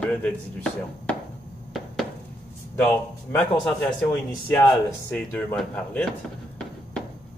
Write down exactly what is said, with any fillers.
de dilution. Donc, ma concentration initiale, c'est deux mols par litre.